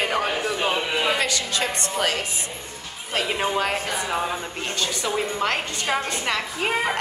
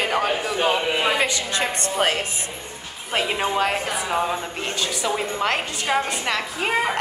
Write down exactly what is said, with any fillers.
On Google, fish and chips place, but you know what? It's not on the beach, so we might just grab a snack here.